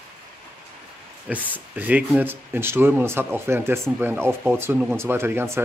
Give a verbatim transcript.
Es regnet in Strömen und es hat auch währenddessen, während Aufbau, Zündung und so weiter die ganze Zeit